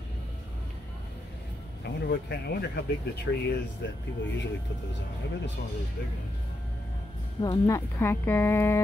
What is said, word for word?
I wonder what kind. I wonder how big the tree is that people usually put those on. I bet it's one of those big ones. Little nutcracker.